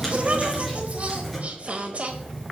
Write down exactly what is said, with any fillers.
Santa